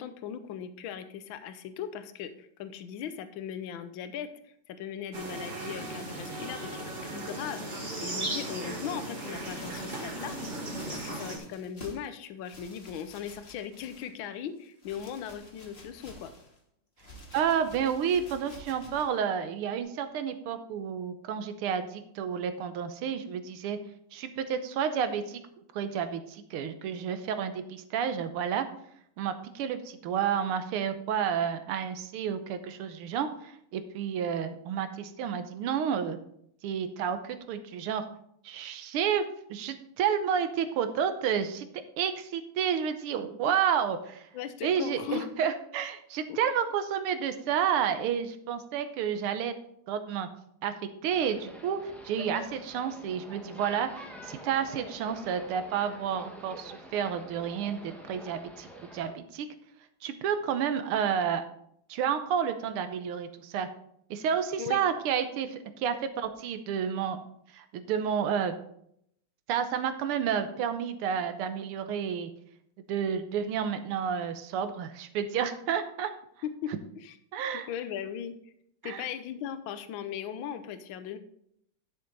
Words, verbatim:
pour nous qu'on ait pu arrêter ça assez tôt parce que, comme tu disais, ça peut mener à un diabète, ça peut mener à des maladies cardiovasculaires, des choses plus graves. Et je me dis, heureusement, en fait, on n'a pas atteint ce stade-là. Ça aurait été quand même dommage, tu vois. Je me dis, bon, on s'en est sorti avec quelques caries, mais au moins on a retenu notre leçon, quoi. Ah ben oui, pendant que tu en parles, euh, il y a une certaine époque où, quand j'étais addict au lait condensé, je me disais, je suis peut-être soit diabétique ou pré-diabétique, euh, que je vais faire un dépistage. Voilà, on m'a piqué le petit doigt, on m'a fait quoi, euh, A un C ou quelque chose du genre. Et puis, euh, on m'a testé, on m'a dit, non, euh, t'es- t'as aucun truc du genre. J'ai j'ai tellement été contente, j'étais excitée, je me dis, waouh! Ouais, je te Et j'ai comprends. j'ai tellement consommé de ça et je pensais que j'allais être grandement affectée. Et du coup, j'ai eu assez de chance et je me dis, voilà, si tu as assez de chance euh, de ne pas avoir encore souffert de rien, d'être prédiabétique ou diabétique, tu peux quand même, euh, tu as encore le temps d'améliorer tout ça. Et c'est aussi ça Oui, qui a été, qui a fait partie de mon, de mon, euh, ça, ça m'a quand même euh, permis d'a- d'améliorer, de devenir maintenant euh, sobre, je peux dire. oui, bah oui. C'est pas évident, franchement, mais au moins on peut être fier de nous.